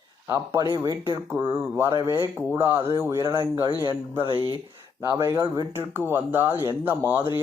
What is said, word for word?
அப்படி வீட்டிற்குள் வரவே கூடாது உயிரினங்கள் என்பதை, அவைகள் வீட்டிற்கு வந்தால் எந்த மாதிரி